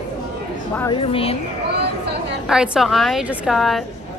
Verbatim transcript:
Wow, you're mean. All right, so I just got